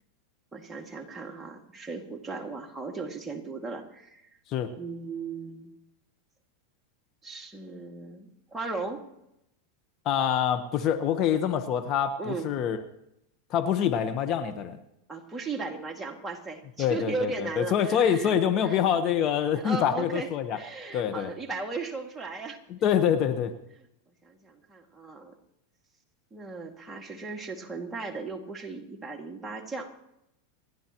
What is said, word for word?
我想想看哈，《水浒传》哇，好久之前读的了。是。嗯，是花荣啊、不是，我可以这么说，他不嗯是，他不是一百零八将里的人。啊，不是一百零八将，哇塞，这个对对有对对对，点难了。所以所以所以就没有必要这个一呃百个都说一，OK，下。对好的，对一百我也说不出来呀。对对对对，我想想看啊，那他是真实存在的，又不是一百零八将。